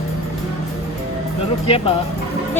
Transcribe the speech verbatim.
Narukyat ba?